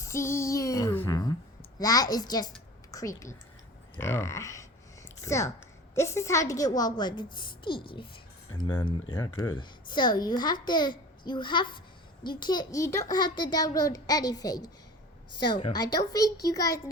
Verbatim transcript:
see you. Mm-hmm. That is just creepy. Yeah. Uh, so, this is how to get Wog-Legged Steve. And then, yeah, good. So, you have to, you have, you can't, you don't have to download anything. So, yeah. I don't think you guys